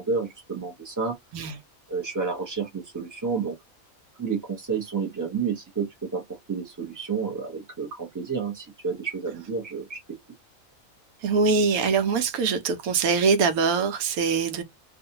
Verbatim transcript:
justement de ça. Euh, je suis à la recherche de solutions, donc tous les conseils sont les bienvenus. Et si toi, tu peux m'apporter des solutions, euh, avec euh, grand plaisir, hein. Si tu as des choses à me dire, je, je t'écoute. Oui, alors moi, ce que je te conseillerais d'abord, c'est de